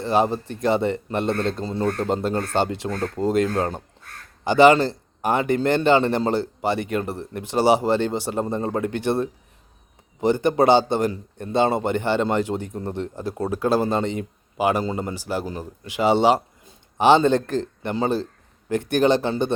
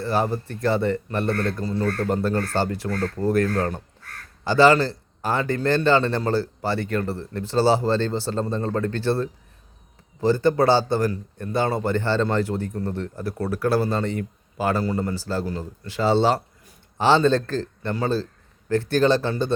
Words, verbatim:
ആവർത്തിക്കാതെ നല്ല നിലക്ക് മുന്നോട്ട് ബന്ധങ്ങൾ സ്ഥാപിച്ചുകൊണ്ട് പോവുകയും വേണം. അതാണ് ആ ഡിമാൻഡാണ് നമ്മൾ പാലിക്കേണ്ടത്. നബി സല്ലല്ലാഹു അലൈഹി വസല്ലം തങ്ങൾ പഠിപ്പിച്ചത് പൊരുത്തപ്പെടാത്തവൻ എന്താണോ പരിഹാരമായി ചോദിക്കുന്നത് അത് കൊടുക്കണമെന്നാണ് ഈ പാഠം കൊണ്ട് മനസ്സിലാകുന്നത്. ഇൻഷാ അല്ലാഹ് ആ നിലക്ക് നമ്മൾ വ്യക്തികളെ കണ്ടു